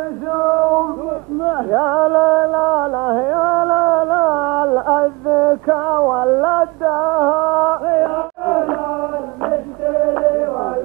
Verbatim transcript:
يا لا لا لا يا لا لا الذكا ولا الدهر